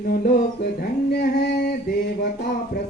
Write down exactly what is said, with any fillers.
लोक धन्य है देवता